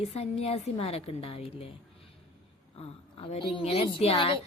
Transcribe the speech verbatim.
ഈ സന്യാസിമാരൊക്കെ ഉണ്ടാവില്ലേ, ആ അവരിങ്ങനെ ധ്യാനം